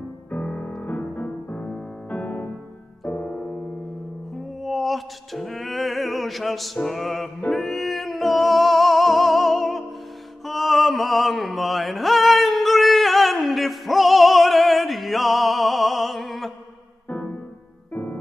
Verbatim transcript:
What tale shall serve me now among mine angry and defrauded young?